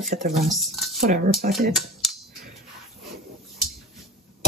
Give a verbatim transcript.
Get the rest. Whatever, fuck it.